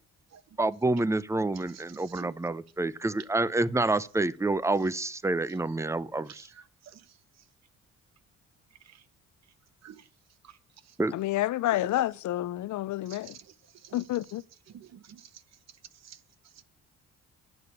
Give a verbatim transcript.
about booming this room and, and opening up another space because it's not our space. We always say that, you know, man. I, I was. I mean, everybody left, so it don't really matter.